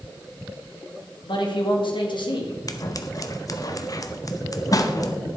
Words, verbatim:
But if you won't stay to see.